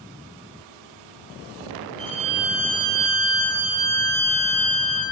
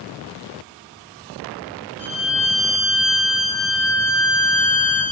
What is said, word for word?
(no speech)